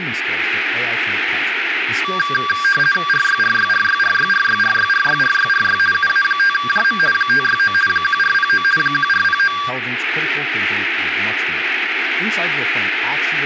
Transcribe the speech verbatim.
skills that A I can't teach. The skills that are essential for standing out and thriving, no matter how much technology evolves. We're talking about real differentiators here, like creativity, emotional intelligence, critical thinking, and much more. Inside, you'll find actionable